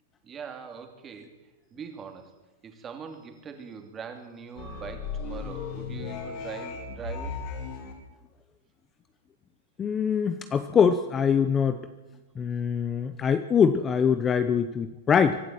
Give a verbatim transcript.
Yeah, okay. Be honest. If someone gifted you a brand new bike tomorrow, would you even drive drive it? Mm, of course, I would not. Mm, I would. I would ride with, with pride.